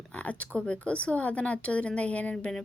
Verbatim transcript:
ಹಚ್ಕೋಬೇಕು. So ಅದನ್ನು ಹಚ್ಚೋದ್ರಿಂದ ಏನೇನು ಬೆನಿ